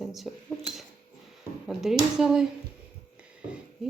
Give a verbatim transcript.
Упс, одрізали. І